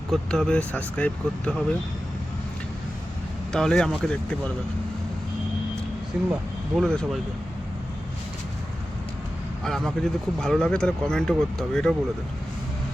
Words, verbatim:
করতে হবে, সাবস্ক্রাইব করতে হবে, তাহলেই আমাকে দেখতে পারবে। সিম্বা বলে দে সবাইকে। আর আমাকে যদি খুব ভালো লাগে তাহলে কমেন্টও করতে হবে, এটাও বলে দে।